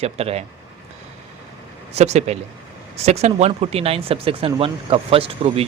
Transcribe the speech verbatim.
Chapter है। सबसे पहले सेक्शन एक सौ उनचास सबसेक्शन वन का फर्स्ट प्रोविजन